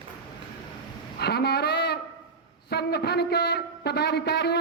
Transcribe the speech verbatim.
हमारे संगठन के पदाधिकारियों